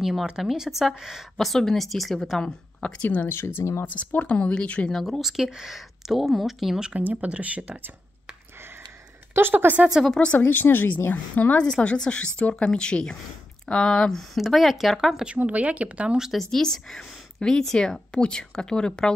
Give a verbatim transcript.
течение марта месяца, в особенности, если вы там активно начали заниматься спортом, увеличили нагрузки, то можете немножко не подрасчитать. То, что касается вопросов личной жизни, у нас здесь ложится шестерка мечей. Двоякий аркан. Почему двоякий? Потому что здесь, видите, путь, который проложен